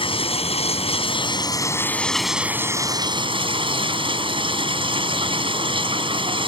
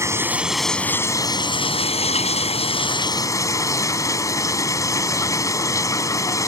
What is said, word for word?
(no speech)